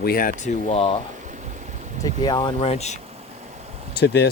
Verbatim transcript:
We had to uh, take the Allen wrench to this